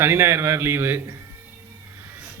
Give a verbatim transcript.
சனி ஞாயிறு வேறு லீவு.